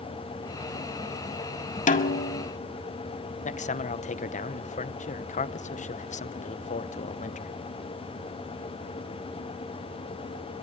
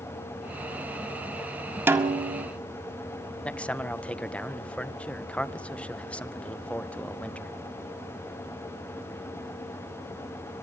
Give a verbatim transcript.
Next summer I'll take her down in furniture and carpet so she'll have something to look forward to all winter.